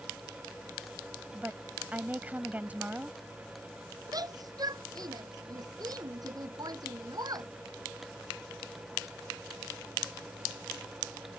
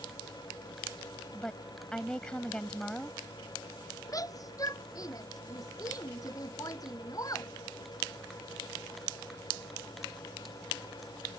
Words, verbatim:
But I may come again tomorrow? Mister Phoenix, you seem to be pointing north.